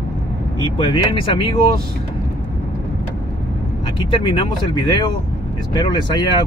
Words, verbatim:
Y pues bien, mis amigos, aquí terminamos el video. Espero les haya